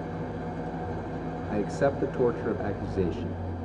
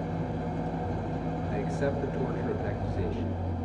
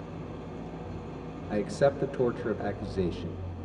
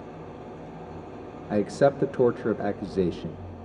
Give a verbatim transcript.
I accept the torture of accusation.